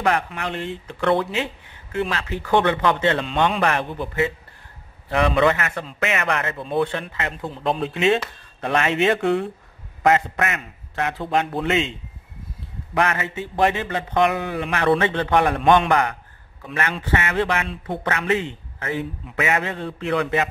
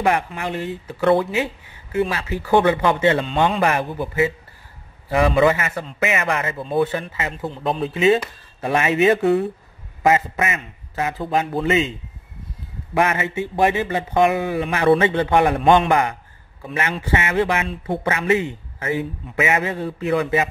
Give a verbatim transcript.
bà mau lý từ cối ní cứ mạ khi khô lần phò là món bà với một hết mà rồi hai sầm pe bà hay promotion thêm thùng một đông được kiaแต่ลายเวียคือแปดสิบแปมชาทุบานบุญลีบาให้ติใบนี้บลัดพอลมาโรนิบลัดพอลละมองบ่ากำลังชาเวียบานถูกปรามลีให้เปียเวียคือปีโรนเปีย